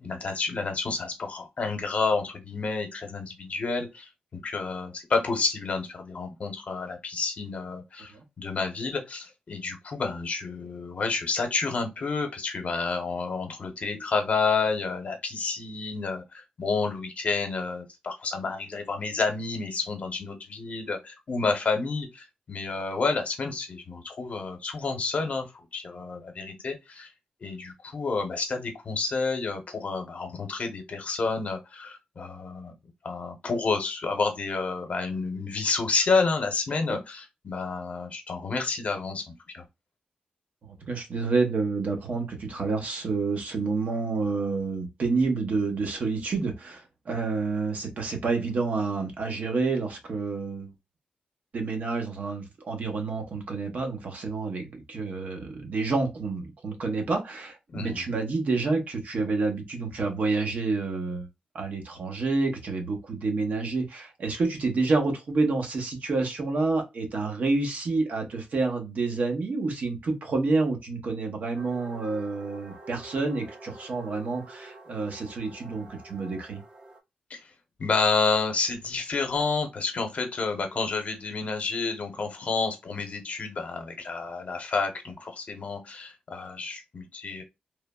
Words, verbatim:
La natation la natation, c'est un sport «ingrat» entre guillemets et très individuel, donc heu, c'est pas possible, hein, de faire des rencontres, heu, à la piscine, heu, Mmh mh. de ma ville et du coup, ben, je ouais, je sature un peu parce que, bah, en entre le télétravail, heu, la piscine, heu, bon le week-end, heu, parfois ça m'arrive d'aller voir mes amis, mais ils sont dans une autre ville, ou ma famille, mais heu, ouais, la semaine, c'est je me retrouve, heu, souvent seul, hein, faut dire, heu, la vérité et du coup, heu, bah, si tu as des conseils, heu, pour, heu, bah, rencontrer des personnes, heu heu, enfin, pour, heu, se avoir des, heu, bah, une une vie sociale, hein, la semaine, heu, Mmh. ben, je t'en remercie d'avance, en tout cas. En tout cas, je suis désolé de d'apprendre que tu traverses, heu, ce moment, heu, pénible de de solitude. Heu, c'est pas c'est pas évident à à gérer lorsque déménage dans un environnement qu'on ne connaît pas, donc forcément avec, heu, des gens qu'on qu'on ne connaît pas. Mais Mmh. tu m'as dit déjà que tu avais l'habitude, donc tu as voyagé, heu, à l'étranger, que tu avais beaucoup déménagé. Est-ce que tu t'es déjà retrouvé dans ces situations-là et tu as réussi à te faire des amis ou c'est une toute première où tu ne connais vraiment, heu, personne et que tu ressens vraiment, heu, cette solitude donc que tu me décris? Ben, c'est différent parce qu'en fait, heu, bah, quand j'avais déménagé donc en France pour mes études, ben, avec la la fac donc forcément, heu, je m'étais